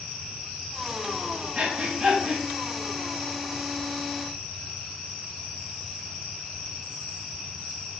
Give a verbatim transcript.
(no speech)